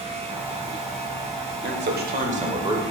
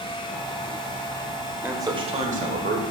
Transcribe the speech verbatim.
At such times, however,